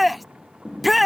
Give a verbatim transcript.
(no speech)